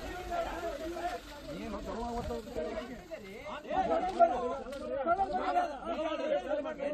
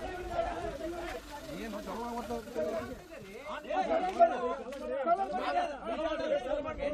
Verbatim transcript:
ಏನು